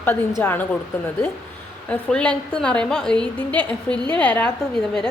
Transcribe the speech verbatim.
മുപ്പത് ഇഞ്ചാണ് കൊടുക്കുന്നത്. ഫുൾ ലെങ്ത്ത് എന്ന് പറയുമ്പോൾ ഇതിൻ്റെ ഫ്രില്ല് വരാത്ത വിധം വരെ